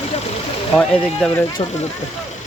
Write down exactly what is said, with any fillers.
এদিক দিয়ে ছোট ছোট